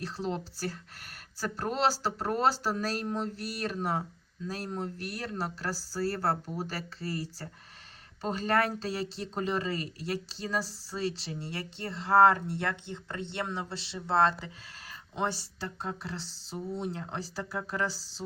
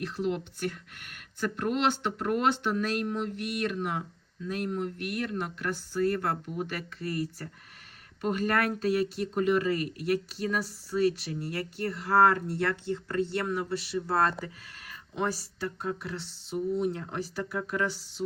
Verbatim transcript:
і хлопці. Це просто-просто неймовірно, неймовірно красива буде киця. Погляньте, які кольори, які насичені, які гарні, як їх приємно вишивати. Ось така красуня, ось така красуня.